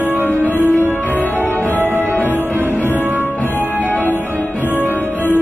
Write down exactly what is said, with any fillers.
(no speech)